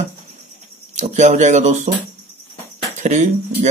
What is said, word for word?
तो क्या हो जाएगा दोस्तों, थ्री